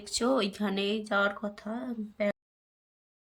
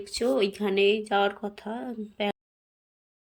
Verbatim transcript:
দেখছো ওইখানেই যাওয়ার কথা।